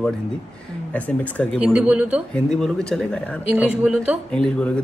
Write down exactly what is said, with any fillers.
word Hindi ऐसे mix करके हिंदी बोलूँ तो हिंदी बोलोगे चलेगा यार, इंग्लिश बोलूँ तो इंग्लिश बोलोगे